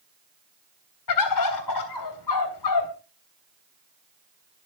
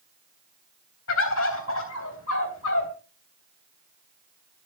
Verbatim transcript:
(no speech)